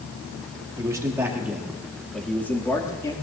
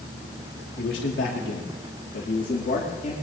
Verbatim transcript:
He wished it back again, but he was embarked again